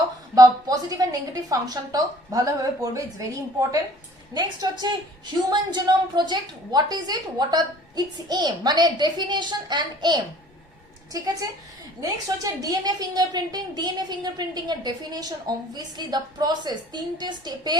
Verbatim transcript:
বা positive and negative ফাংশনটাও ভালোভাবে পড়বে, ইটস ভেরি ইম্পর্টেন্ট। নেক্সট হচ্ছে human genome project, what is it, what are it's M, মানে definition and M, ঠিক আছে। নেক্সট হচ্ছে ডিএনএ ফিঙ্গারপ্রিন্টিং, ডিএনএ ফিঙ্গারপ্রিন্টিং এর ডেফিনেশন, অবভিয়াসলি দ্য প্রসেস, তিনটে স্টেপে